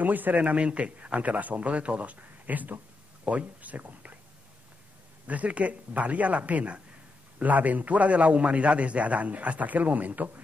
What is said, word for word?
muy serenamente, ante el asombro de todos, esto hoy se cumple. Es decir, que valía la pena la aventura de la humanidad desde Adán hasta aquel momento